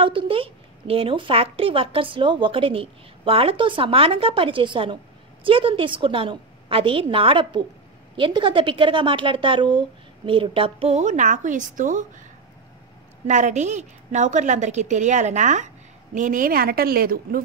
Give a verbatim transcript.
అవుతుంది? నేను ఫ్యాక్టరీ వర్కర్స్లో ఒకడిని. వాళ్లతో సమానంగా పనిచేశాను, జీతం తీసుకున్నాను. అది నా డబ్బు. ఎందుకంత బిగ్గరగా మాట్లాడతారు? మీరు డబ్బు నాకు ఇస్తూ నారని నౌకర్లందరికీ తెలియాలనా? నేనేమి అనటం లేదు. నువ్వు